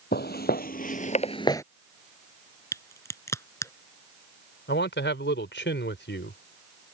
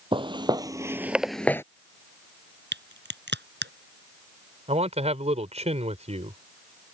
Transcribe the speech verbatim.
I want to have a little chin with you.